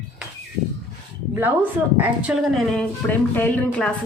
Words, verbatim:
blouse యాక్చువల్గా నేను ఇప్పుడేం టైలరింగ్ క్లాస్